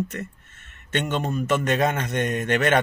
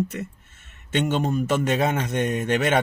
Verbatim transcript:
Tengo un montón de ganas de, de ver a